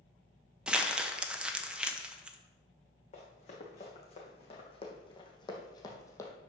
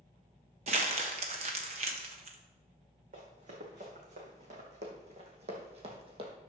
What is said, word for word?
(no speech)